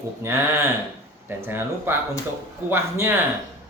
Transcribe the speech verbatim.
bubuknya. Dan jangan lupa untuk kuahnya.